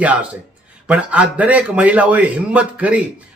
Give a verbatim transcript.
શક્યા હશે. પણ આ દરેક મહિલાઓએ હિંમત કરી